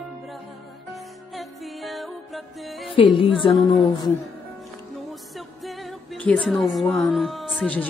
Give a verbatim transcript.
Feliz Ano Novo. Que esse novo ano seja de